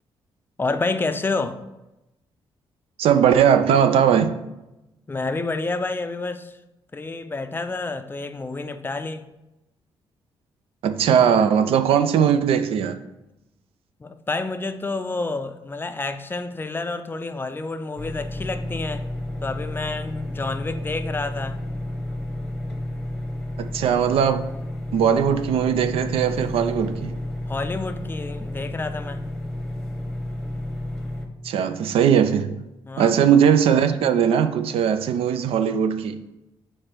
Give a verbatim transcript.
और भाई कैसे हो? सब बढ़िया। अपना बताओ भाई। मैं भी बढ़िया भाई, अभी बस फ्री बैठा था तो एक मूवी निपटा ली। अच्छा, मतलब कौन सी मूवी देख ली यार? भाई मुझे तो वो मतलब एक्शन थ्रिलर और थोड़ी हॉलीवुड मूवीज अच्छी लगती हैं। तो अभी मैं जॉन विक देख रहा था। अच्छा, मतलब बॉलीवुड की मूवी देख रहे थे या फिर हॉलीवुड की? हॉलीवुड की देख रहा था मैं। अच्छा, तो सही है फिर। हाँ। ऐसे मुझे भी सजेस्ट कर देना कुछ ऐसी मूवीज हॉलीवुड की।